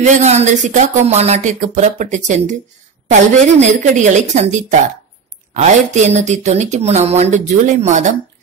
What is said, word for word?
விவேகானந்தர் Chicago மாநாட்டிற்கு புறப்பட்டு சென்று பல்வேறு நெருக்கடிகளை சந்தித்தார். ஆயிரத்தி எண்ணூத்தி தொண்ணூத்தி மூணாம் ஆண்டு ஜூலை மாதம்